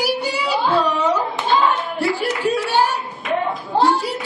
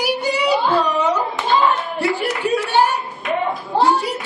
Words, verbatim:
Did you do that? Did you